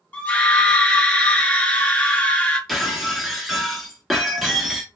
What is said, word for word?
(no speech)